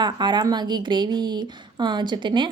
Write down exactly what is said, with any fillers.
ಆರಾಮಾಗಿ ಗ್ರೇವಿ ಜೊತೆನೇ